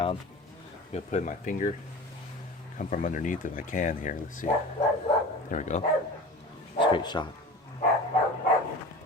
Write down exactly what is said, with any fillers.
I'm gonna put in my finger, come from underneath if I can here. Let's see. There we go. Straight shot.